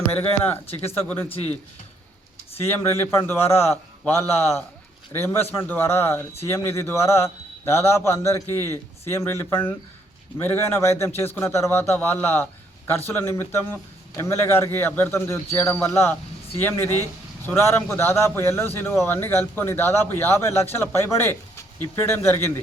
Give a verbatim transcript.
మెరుగైన చికిత్స గురించి సీఎం రిలీఫ్ ఫండ్ ద్వారా వాళ్ళ రీఎంబర్స్మెంట్ ద్వారా సీఎం నిధి ద్వారా దాదాపు అందరికీ సీఎం రిలీఫ్ ఫండ్ మెరుగైన వైద్యం చేసుకున్న తర్వాత వాళ్ళ ఖర్చుల నిమిత్తం ఎమ్మెల్యే గారికి అభ్యర్థన చేయడం వల్ల సీఎం నిధి సురారంకు దాదాపు ఎల్ఓసీలు అవన్నీ కలుపుకొని దాదాపు యాభై లక్షల పైబడే ఇప్పించడం జరిగింది.